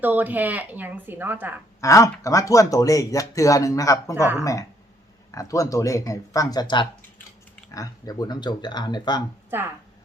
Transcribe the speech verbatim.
โตแท้ยังสินอกจากอ้าวกลับมาทวนตัวเลขยักเทือหนึ่งนะครับคุณพ่อคุณแม่อ่าทวนตัวเลขให้ฟังชัดๆอ่ะเดี๋ยวบุญน้ำโจกจะอ่านให้ฟังจ้ะ